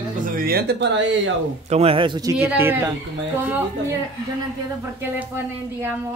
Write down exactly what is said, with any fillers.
Suficiente para ella. ¿Cómo es eso, chiquitita? Mira, ¿cómo, mira, yo no entiendo por qué le ponen, digamos,